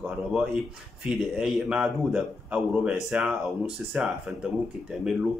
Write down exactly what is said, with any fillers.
كهربائي في دقائق معدودة أو ربع ساعة أو نص ساعة، فأنت ممكن تعمل له